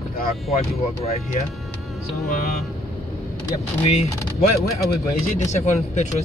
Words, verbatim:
uh, quality work right here. So uh, yep, we where, where are we going? Is it the second petrol